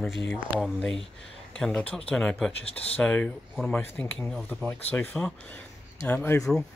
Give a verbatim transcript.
Review on the Cannondale Topstone I purchased. So what am I thinking of the bike so far? Um, overall,